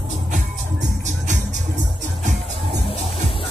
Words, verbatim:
(no speech)